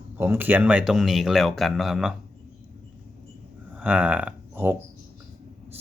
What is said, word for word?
ผมเขียนไว้ตรงนี้ก็แล้วกันนะครับเนาะห้าหก